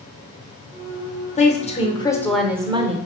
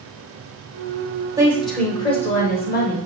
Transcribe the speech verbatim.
place between Cristal and his money.